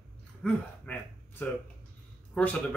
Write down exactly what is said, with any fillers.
Whew, man. So, of course, I'll